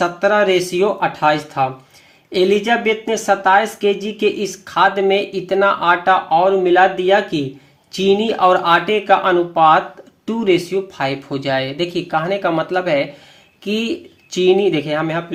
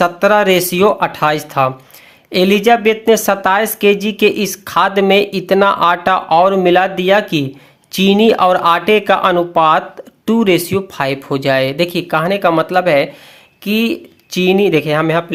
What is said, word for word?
सत्रह रेशियो अट्ठाईस था। एलिजाबेथ ने सत्ताईस केजी के इस खाद्य में इतना आटा और मिला दिया कि चीनी और आटे का अनुपात टू रेशियो फाइव हो जाए। देखिए कहने का मतलब है कि चीनी, देखिए हम यहाँ